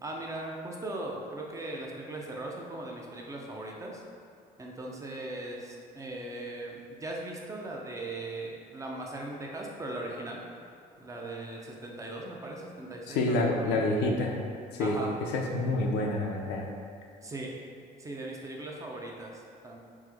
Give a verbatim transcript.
Ah, mira, justo creo que las películas de terror son como de mis películas favoritas. Entonces, eh, ¿ya has visto la de La Masacre en Texas, pero la original? La del setenta y dos, me parece, setenta y seis. Sí, la, la viejita. Sí, esa Ajá. es muy buena, la verdad. Sí, sí, de mis películas favoritas.